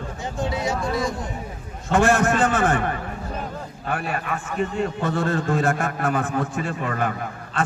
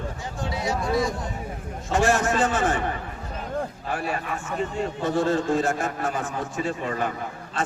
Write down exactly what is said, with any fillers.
সবাই আসছিলাম না? তাহলে আজকে যে ফজরের দুই রাকাত নামাজ মসজিদে পড়লাম,